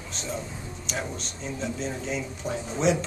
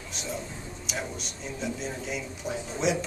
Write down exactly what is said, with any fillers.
So that was ended up being a game plan. We had